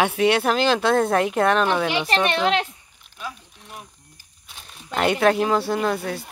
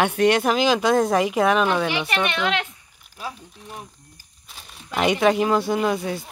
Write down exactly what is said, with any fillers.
Así es, amigo, entonces ahí quedaron lo de nosotros. Ahí trajimos unos... Este,